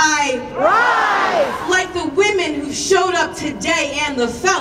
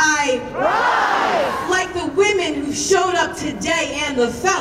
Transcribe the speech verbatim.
I rise like the women who showed up today and the fellas.